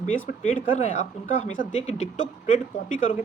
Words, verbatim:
base पे trade कर रहे हैं, आप उनका हमेशा देख के डिट्टो ट्रेड कॉपी करोगे